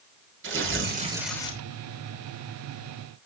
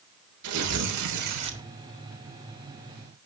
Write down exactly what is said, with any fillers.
(no speech)